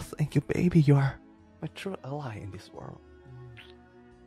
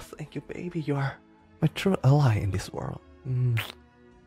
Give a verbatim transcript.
Thank you, baby. You are my true ally in this world. Mm.